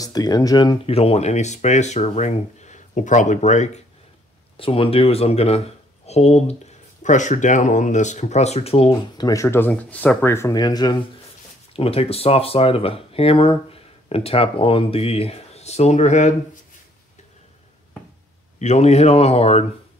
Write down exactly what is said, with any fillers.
the engine. You don't want any space or a ring will probably break. So what I'm gonna do is I'm gonna hold pressure down on this compressor tool to make sure it doesn't separate from the engine. I'm gonna take the soft side of a hammer and tap on the cylinder head. You don't need to hit on it hard.